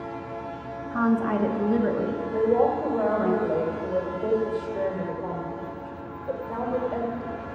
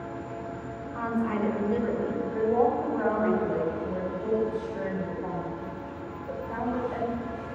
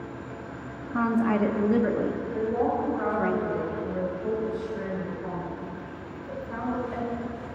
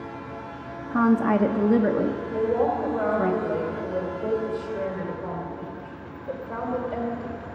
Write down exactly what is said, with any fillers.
Hans eyed it deliberately. They walked around frankly and then pulled the string upon it. It found it empty.